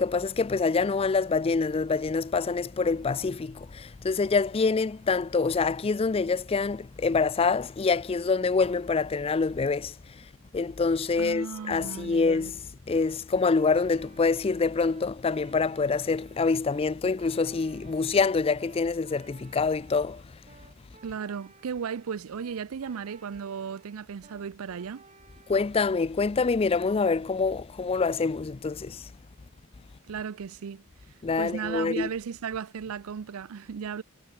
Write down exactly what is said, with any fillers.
Lo que pasa es que pues allá no van las ballenas, las ballenas pasan es por el Pacífico. Entonces ellas vienen tanto, o sea, aquí es donde ellas quedan embarazadas y aquí es donde vuelven para tener a los bebés. Entonces Ah, así es, es como el lugar donde tú puedes ir de pronto también para poder hacer avistamiento, incluso así buceando, ya que tienes el certificado y todo. claro, qué guay. Pues oye, ya te llamaré cuando tenga pensado ir para allá. Cuéntame, cuéntame y miramos a ver cómo, cómo lo hacemos entonces. Claro que sí. Pues Dale, nada, voy a Mari. ver si salgo a hacer la compra. Ya